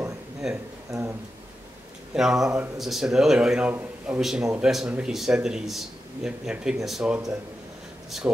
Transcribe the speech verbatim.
Yeah. Um, you know, as I said earlier, you know, I wish him all the best. When Ricky said that he's you know, picking a side that